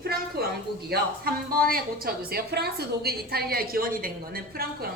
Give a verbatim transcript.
프랑크 왕국이요. 삼 번에 고쳐주세요. 프랑스, 독일, 이탈리아의 기원이 된 거는 프랑크 왕국.